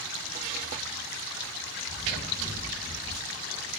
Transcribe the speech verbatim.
(no speech)